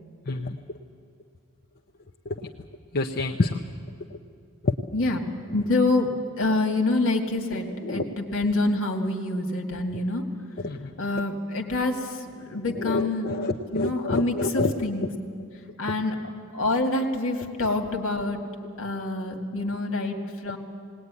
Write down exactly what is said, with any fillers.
Mhm. You're saying some. Yeah. So, uh, you know, like you said, it depends on how we use it, and you know, Mhm. uh, it has become, you know, a mix of things, and all that we've talked about, uh, you know, right from